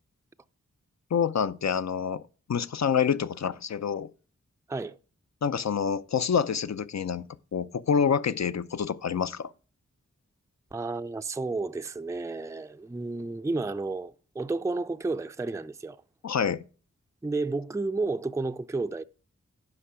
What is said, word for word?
翔さんってあの、息子さんがいるってことなんですけど、はい。なんかその、子育てするときになんかこう、心がけていることとかありますか？ああ、そうですね。うん、今、あの、男の子兄弟ふたりなんですよ。はい。で、僕も男の子兄弟